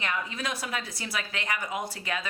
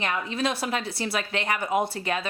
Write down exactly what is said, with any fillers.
out, even though sometimes it seems like they have it all together.